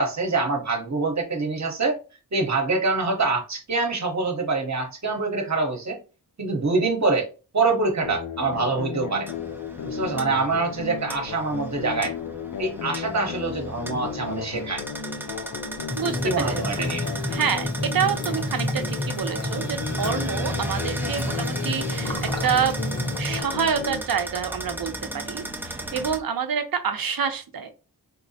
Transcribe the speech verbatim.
আছে যে আমার ভাগ্য বলতে একটা জিনিস আছে, তো এই ভাগ্যের কারণে হয়তো আজকে আমি সফল হতে পারিনি, আজকে আমার পরীক্ষাটা খারাপ হয়েছে, কিন্তু দুই দিন পরে পরের পরীক্ষাটা আমার ভালো হইতেও পারে। বুঝতে পারছো? মানে আমার হচ্ছে যে একটা আশা আমার মধ্যে জাগায়, এই আশাটা আসলে হচ্ছে ধর্ম হচ্ছে আমাদের শেখায়। বুঝতে পেরেছি। হ্যাঁ, এটাও তুমি খানিকটা ঠিকই বলেছো যে ধর্ম আমাদেরকে মোটামুটি একটা সহায়তার জায়গা আমরা বলতে পারি, এবং আমাদের একটা আশ্বাস দেয়